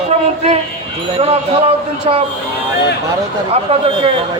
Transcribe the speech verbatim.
মন্ত্রী জনাব সালাউদ্দিন সাহেব আপনাদেরকে